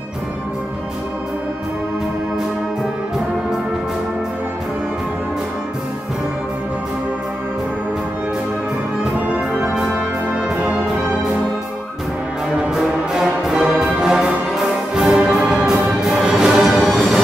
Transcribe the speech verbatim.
(no speech)